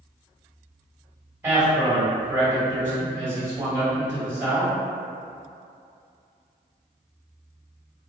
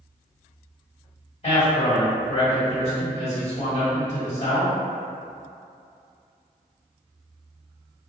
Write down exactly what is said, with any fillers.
Half-brother, corrected Thurston as he swung up into the saddle.